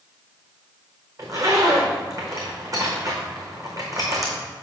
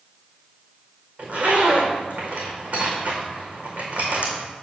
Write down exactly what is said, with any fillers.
(no speech)